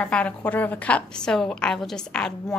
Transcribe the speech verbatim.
about a quarter of a cup, so I will just add one